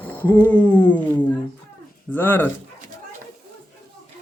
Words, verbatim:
Фу. Зараз.